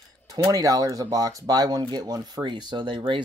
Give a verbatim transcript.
twenty dollars a box, buy one, get one free. So they raised